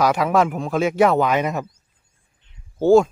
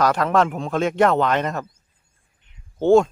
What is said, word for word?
าทางบ้านผมเขาเรียกหญ้าหวายนะครับโอ้